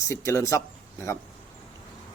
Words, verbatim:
สิทธิ์เจริญทรัพย์นะครับ